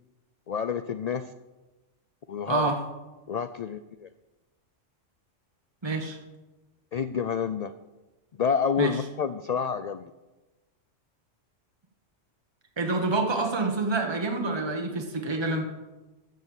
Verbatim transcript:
وقلبت الناس وراحت اه وراحت للانتقام. ماشي. ايه الجمدان ده؟ ده اول ماشي. مشهد بصراحه عجبني. انت كنت متوقع اصلا المسلسل ده هيبقى جامد ولا هيبقى ايه في السك اي كلام؟